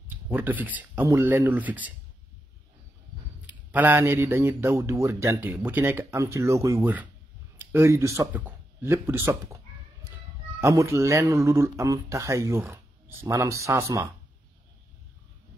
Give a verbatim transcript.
warta fixé amul lenn lu fixé planète yi dañuy daw di wër jant bi bu ci nekk am ci loo koy wër heure yi di soppiku lépp di soppiku amut lenn lu dul am taxayyur maanaam changement